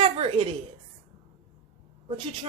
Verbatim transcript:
whatever it is. But you're trying